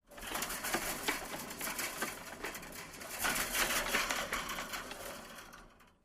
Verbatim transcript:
(no speech)